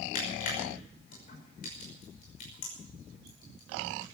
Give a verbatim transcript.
(no speech)